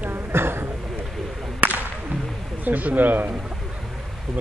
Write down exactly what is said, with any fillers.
Sempre da